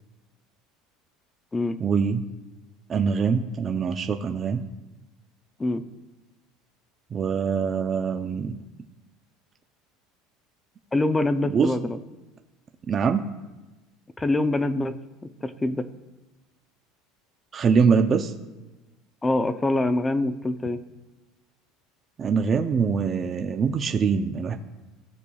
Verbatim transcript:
مم. وأنغام، أنا من عشاق أنغام. مم. و خليهم بنات بس بص. بقى دلوقتي. نعم. خليهم بنات بس الترتيب ده. خليهم بنات بس. اه، أصالة، أنغام، والتالتة ايه؟ أنغام وممكن شيرين، أنا